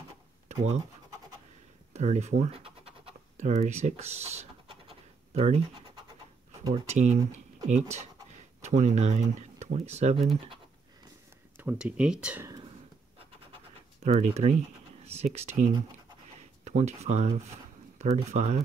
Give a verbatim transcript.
twelve, thirty-four, thirty-six, thirty, fourteen, eight, twenty-nine, twenty-seven, twenty-eight, thirty-three, sixteen, twenty-five, thirty-five,